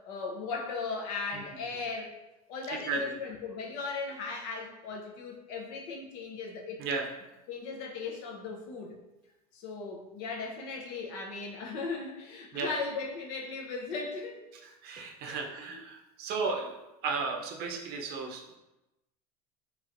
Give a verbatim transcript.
uh, water and air, all that is Exactly. different. So when you are in high altitude, everything changes. The, it Yeah. changes the taste of the food. So yeah, definitely. I mean, Yeah. I'll definitely visit. so, uh, so basically, so